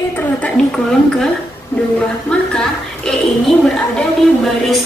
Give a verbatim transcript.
E terletak di kolom kedua, maka E ini berada di baris